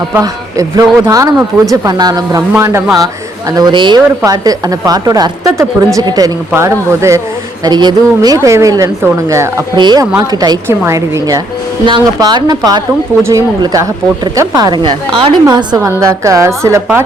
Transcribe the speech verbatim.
அப்பா எவ்வளோதான் நம்ம பூஜை பண்ணாலும் பிரம்மாண்டமாக அந்த ஒரே ஒரு பாட்டு, அந்த பாட்டோட அர்த்தத்தை புரிஞ்சுக்கிட்டு நீங்கள் பாடும்போது வேறு எதுவுமே தேவையில்லைன்னு தோணுங்க. அப்படியே அம்மா கிட்ட ஐக்கியம் ஆகிடுவீங்க. நாங்கள் பாடின பாட்டும் பூஜையும் உங்களுக்காக போட்டிருக்கேன் பாருங்கள். ஆடி மாதம் வந்தாக்கா சில பாட்டு